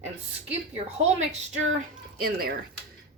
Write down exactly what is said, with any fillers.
and scoop your whole mixture in there.